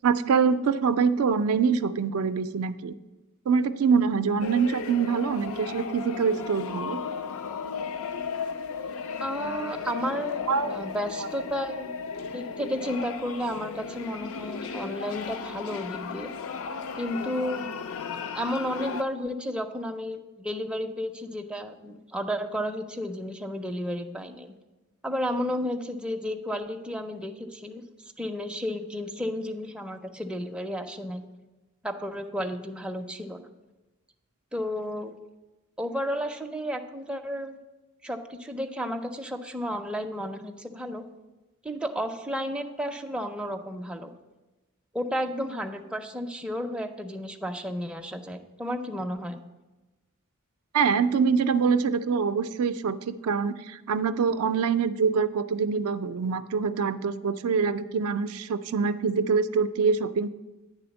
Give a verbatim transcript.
আজকাল তো সবাই তো অনলাইনেই শপিং করে বেশি নাকি? তোমার এটা কি মনে হয় যে অনলাইন শপিং ভালো নাকি আসলে ফিজিক্যাল স্টোর ভালো? আহ, আমার আহ, ব্যস্ততার দিক থেকে চিন্তা করলে আমার কাছে মনে হয় অনলাইনটা ভালো ওদিক দিয়ে। কিন্তু এমন অনেকবার হয়েছে যখন আমি ডেলিভারি পেয়েছি, যেটা অর্ডার করা হয়েছে ওই জিনিস আমি ডেলিভারি পাইনি। আবার এমনও হয়েছে যে যে কোয়ালিটি আমি দেখেছি স্ক্রিনে, সেই সেম জিনিস আমার কাছে ডেলিভারি আসে নাই, কাপড়ের কোয়ালিটি ভালো ছিল না। তো ওভারঅল আসলে এখনকার সবকিছু দেখে আমার কাছে সবসময় অনলাইন মনে হচ্ছে ভালো, কিন্তু অফলাইনেরটা আসলে অন্যরকম ভালো। ওটা একদম হান্ড্রেড পার্সেন্ট শিওর হয়ে একটা জিনিস বাসায় নিয়ে আসা যায়। তোমার কি মনে হয়? হ্যাঁ, তুমি যেটা বলেছো এটা তো অবশ্যই সঠিক, কারণ আমরা তো অনলাইনের যুগ আর কতদিনই বা হলো, মাত্র হয়তো আট দশ বছরের আগে কি মানুষ সব সময় ফিজিক্যাল স্টোর দিয়ে শপিং